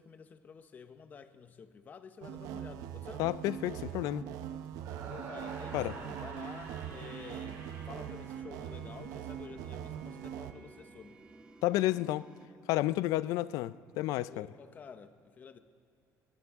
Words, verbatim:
recomendações pra você. Eu vou mandar aqui no seu privado e você vai dar uma olhada. Tá, perfeito, sem problema. Para. Vai lá, é, fala pra mim se achou legal, quem sabe eu já tinha visto, posso até falar pra você sobre. Tá, beleza então. Cara, muito obrigado, viu, Natan? Até mais, cara.